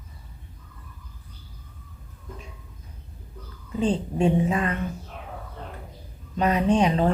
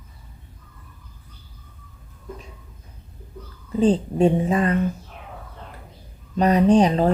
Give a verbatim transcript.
เลขเด่นล่างมาแน่ร้อย